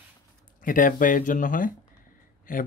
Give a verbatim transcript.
এটা F by এর জন্য হয়, এফ